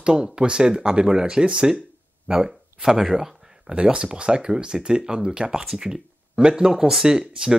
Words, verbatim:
Pourtant possède un bémol à la clé, c'est, bah ouais, Fa majeur. Bah d'ailleurs, c'est pour ça que c'était un de nos cas particuliers. Maintenant qu'on sait si notre